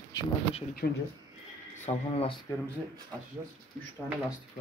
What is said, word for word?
Şimdi arkadaşlar ilk önce salhana lastiklerimizi açacağız. üç tane lastik var.